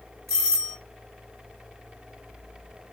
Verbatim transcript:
(no speech)